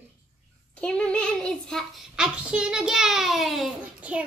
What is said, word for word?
Cameraman is ha action again. Cameraman.